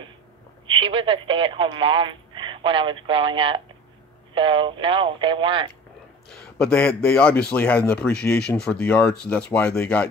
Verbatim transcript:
She was a stay-at-home mom when I was growing up. So, no, they weren't. But they had, they obviously had an appreciation for the arts. That's why they got